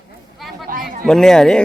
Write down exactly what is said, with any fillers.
บนเนี่ยนี่